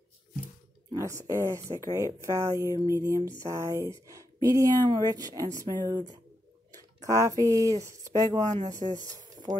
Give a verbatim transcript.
This is a great value, medium size, medium, rich, and smooth coffee. This is a big one. This is forty.